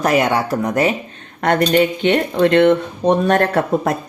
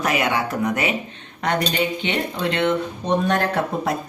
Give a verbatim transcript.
തയ്യാറാക്കുന്നത്. അതിലേക്ക് ഒരു ഒന്നര കപ്പ് പച്ച